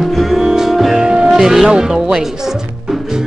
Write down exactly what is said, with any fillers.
below the waist.